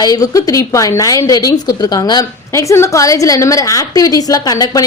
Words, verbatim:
ஃபைவுக்கு three point nine ratings கொடுத்துருக்காங்க. Next இந்த காலேஜில் என்ன மாதிரி ஆக்டிவிட்டீஸ்லாம் கண்டக்ட் பண்ணி